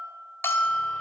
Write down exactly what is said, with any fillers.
(no speech)